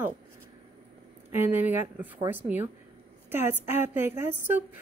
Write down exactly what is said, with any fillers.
Oh. And then we got, of course, Mew. That's epic. That's so